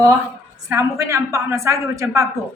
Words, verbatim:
อ๋อสนามมุกก็ยำปามนะซาเกี่ยวกับจำปากตัว